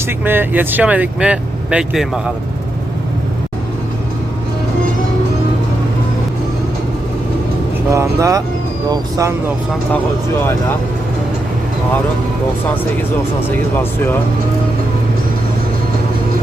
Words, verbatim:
Yetiştik mi, yetişemedik mi? Bekleyin bakalım. Şu anda doksan doksan takılıyor hala. Harun doksan sekiz doksan sekiz basıyor.